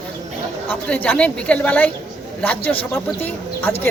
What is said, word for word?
আপনি জানেন বিকেলবেলায় রাজ্য সভাপতি আজকে